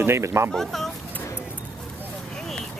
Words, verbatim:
The name is Mambo. Mambo. Hey,